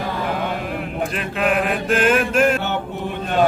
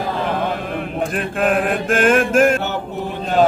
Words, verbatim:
मुझे कर दे दे पूजा।